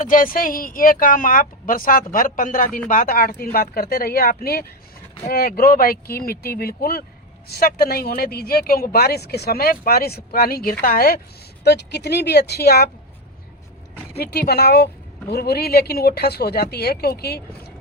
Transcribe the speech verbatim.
जैसे ही ये काम आप बरसात भर पंद्रह दिन बाद आठ दिन बाद करते रहिए। अपनी ग्रो बैग की मिट्टी बिल्कुल सख्त नहीं होने दीजिए, क्योंकि बारिश के समय बारिश पानी गिरता है तो कितनी भी अच्छी आप मिट्टी बनाओ भुरभुरी, लेकिन वो ठस हो जाती है, क्योंकि